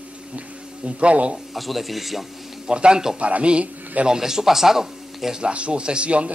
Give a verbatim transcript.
un prólogo a su definición. Por tanto, para mí, el hombre es su pasado, es la sucesión de